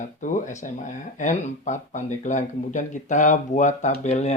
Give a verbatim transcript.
satu S M A N empat Pandeglang. Kemudian kita buat tabelnya.